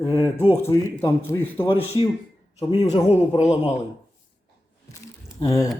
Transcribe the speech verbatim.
е, двох твої, там, твоїх товаришів, щоб мені вже голову проламали. Е,